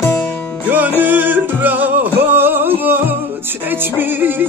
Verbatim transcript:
Gönül rahat etmiyor.